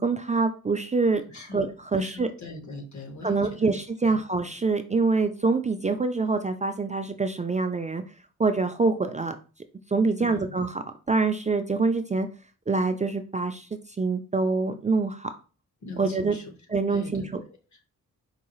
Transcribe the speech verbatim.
跟他不是合合适，对对对，我可能也觉得也是件是这样。好事，因为总比结婚之后才发现他是个什么样的人，或者后悔了，这总比这样子更嗯。好。当然是结婚之前来就是把事情都弄好，弄我觉得清楚，对，弄对对清楚。对。